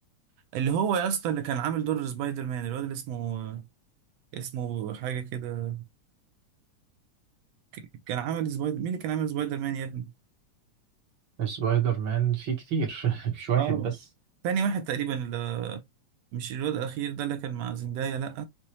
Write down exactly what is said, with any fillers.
اللي هو يا اسطى اللي كان عامل دور سبايدر مان، الواد اللي اسمه اسمه حاجة كده. ك- كان عامل سبايدر، مين اللي كان عامل سبايدر مان يا ابني؟ سبايدر مان في كتير مش واحد اه، بس. تاني واحد تقريبا اللي، مش الواد الأخير ده اللي كان مع زندايا، لأ.